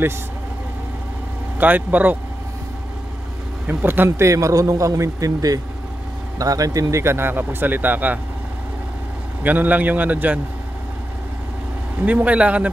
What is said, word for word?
Kahit barok, importante marunong kang umintindi, nakakaintindi ka, nakakapagsalita ka. Ganun lang yung ano dyan. Hindi mo kailangan ng